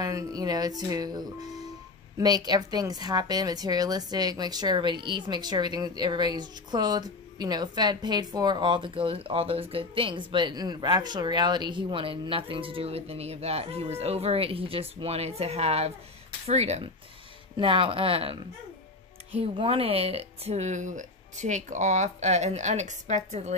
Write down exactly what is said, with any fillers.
and, you know, to make everything happen, materialistic, make sure everybody eats, make sure everything, everybody's clothed, you know, fed, paid for, all the go, all those good things. But in actual reality, he wanted nothing to do with any of that. He was over it. He just wanted to have freedom. Now, um, he wanted to take off uh, and unexpectedly